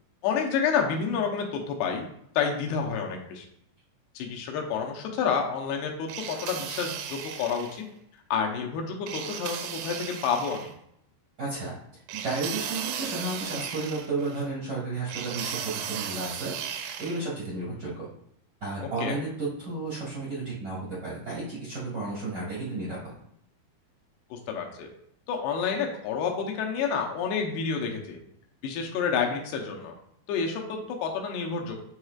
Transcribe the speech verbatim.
অনেক জায়গায় না বিভিন্ন রকমের তথ্য পাই, তাই দ্বিধা হয় অনেক বেশি। চিকিৎসকের পরামর্শ ছাড়া অনলাইনের তথ্য কতটা বিশ্বাসযোগ্য করা উচিত, আর নির্ভরযোগ্য তথ্য সাধারণত কোথায় থেকে পাবো আমি? আচ্ছা, ডায়াবেটিস সম্পর্কে সাধারণত স্বাস্থ্য অধিদপ্তর বা ধরেন সরকারি হাসপাতালের যে তথ্যগুলো আছে, এগুলো সবচেয়ে নির্ভরযোগ্য। আর ওকে। অনলাইনের তথ্য সবসময় কিন্তু ঠিক নাও হতে পারে। তাই চিকিৎসকের পরামর্শ নেওয়াটাই কিন্তু নিরাপদ। বুঝতে পারছি। তো অনলাইনে ঘরোয়া প্রতিকার নিয়ে না অনেক ভিডিও দেখেছি, বিশেষ করে ডায়াবেটিক্সের জন্য। তো এসব তথ্য কতটা নির্ভরযোগ্য?